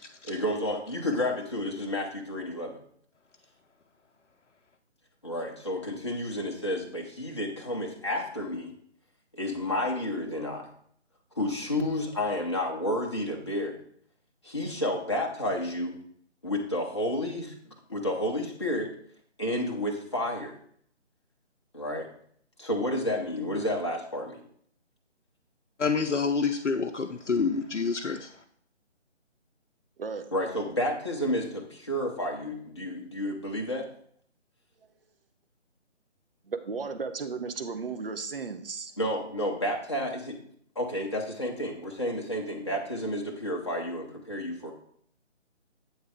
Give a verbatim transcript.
It goes on. You could grab it too. This is Matthew three and eleven. Right. So it continues and it says, but he that cometh after me is mightier than I, whose shoes I am not worthy to bear. He shall baptize you with the Holy, with the Holy Spirit and with fire. Right? So what does that mean? What does that last part mean? That means the Holy Spirit will come through Jesus Christ. Right. Right. So baptism is to purify you. Do you, do you believe that? Water baptism is to remove your sins. No, no, baptize. Okay, that's the same thing. We're saying the same thing. Baptism is to purify you and prepare you for